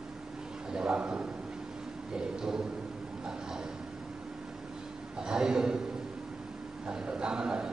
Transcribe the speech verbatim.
ada waktu, yaitu empat hari. Empat hari itu. Hari pertama tadi